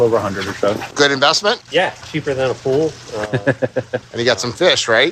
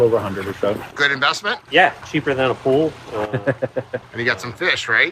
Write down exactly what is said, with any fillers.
over a hundred or so. Good investment? Yeah, cheaper than a pool. Uh, and you got some fish, right?